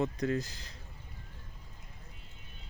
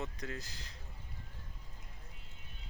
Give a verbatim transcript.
বত্রিশ